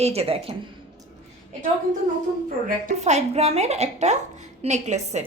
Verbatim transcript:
এই যে দেখেন, এটাও কিন্তু নতুন প্রোডাক্ট, ফাইভ গ্রামের একটা নেকলেস সেট।